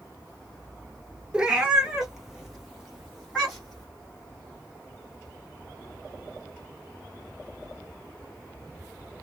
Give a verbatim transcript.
(no speech)